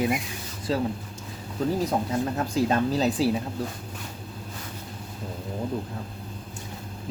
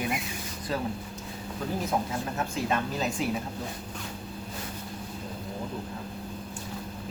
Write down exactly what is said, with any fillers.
นี่นะเชือกมันตัวนี้มีสองชั้นนะครับสีดำมีหลายสีนะครับดูโอ้โหดูครับ